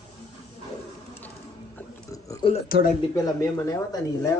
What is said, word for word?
થોડાક દી પેલા મહેમાન આવ્યા હતા ને